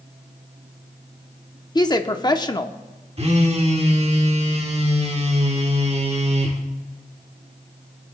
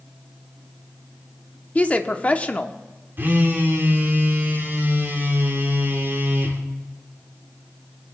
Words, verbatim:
He's a professional.